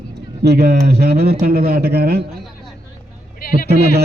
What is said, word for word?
ಈಗ ಶಾಮನೂರು ತಂಡದ ಆಟಗಾರ ಉತ್ತಮ